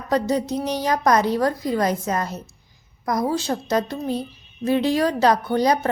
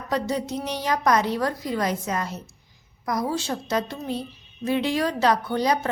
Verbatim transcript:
पद्धतीने या पारीवर फिरवायचे आहे. पाहू शकता तुम्ही व्हिडिओत दाखवल्याप्रमाणे